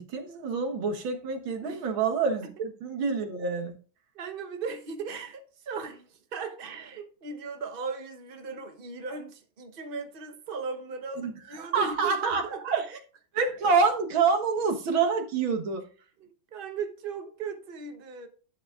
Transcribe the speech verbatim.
Ciddi misiniz oğlum? Boş ekmek yedirtme vallahi üzülesim geliyor yani. Kanka bir de şahitler gidiyordu A yüz birden o iğrenç iki metre salamları alıp yiyordu. Ve Kaan, Kaan onu ısırarak yiyordu. Kanka çok kötüydü.